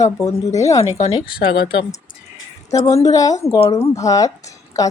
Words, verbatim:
সব বন্ধুদের অনেক অনেক স্বাগতম। তা বন্ধুরা, গরম ভাত